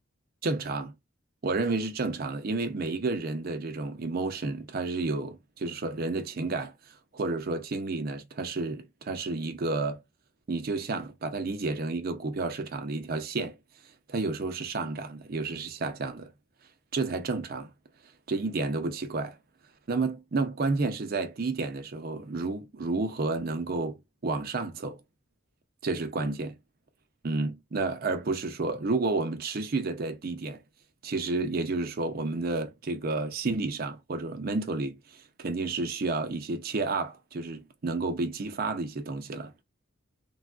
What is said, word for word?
正常，我认为是正常的，因为每一个人的这种 emotion，它是有，就是说人的情感或者说经历呢，它是它是一个，你就像把它理解成一个股票市场的一条线，它有时候是上涨的，有时是下降的，这才正常，这一点都不奇怪。那么，那关键是在低点的时候，如如何能够往上走，这是关键。嗯，那而不是说，如果我们持续的在低点，其实也就是说，我们的这个心理上或者 mentally 肯定是需要一些 cheer up，就是能够被激发的一些东西了。